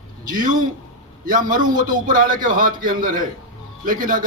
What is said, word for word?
जीऊं या मरूं वो तो ऊपर वाले के हाथ के अंदर है, लेकिन अगर